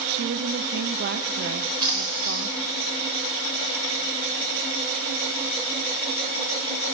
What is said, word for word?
She was in the same black dress with socks.